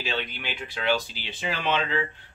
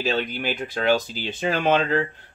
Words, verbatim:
L E D matrix or L C D or serial monitor,